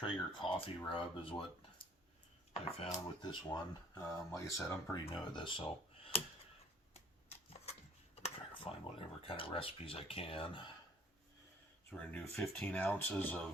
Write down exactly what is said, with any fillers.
Traeger coffee rub is what I found with this one. Um, like I said, I'm pretty new at this, so try to find whatever kind of recipes I can. So we're going to do fifteen ounces of